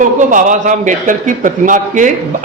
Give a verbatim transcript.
को बाबा साहब अम्बेडकर की प्रतिमा के